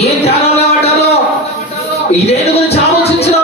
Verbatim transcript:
ఏం ధ్యానంలో ఏమంటారు? ఇదేందుకు గురించి ఆలోచించిన